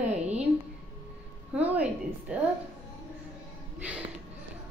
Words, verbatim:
Fine. How I this stuff?